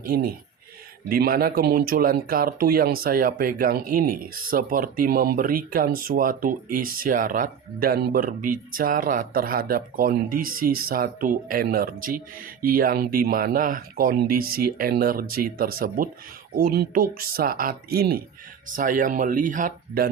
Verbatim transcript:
ini, di mana kemunculan kartu yang saya pegang ini seperti memberikan suatu isyarat dan berbicara terhadap kondisi satu energi, yang dimana kondisi energi tersebut untuk saat ini saya melihat dan